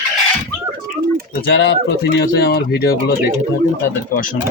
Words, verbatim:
তো যারা প্রতিনিয়ত আমার ভিডিওগুলো দেখে থাকেন তাদেরকে অসংখ্য